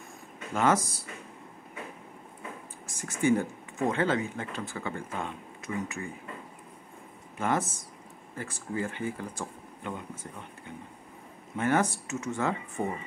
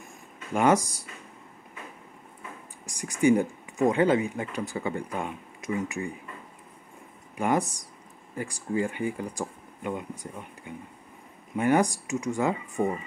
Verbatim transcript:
plus sixteen four है लवी like terms का कबल ता to in three plus x square है कल चौक लवा से आ minus two to jar four